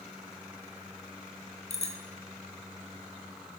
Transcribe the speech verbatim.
(no speech)